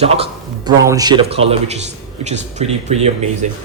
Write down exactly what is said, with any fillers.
dark brown shade of color, which is which is pretty pretty amazing.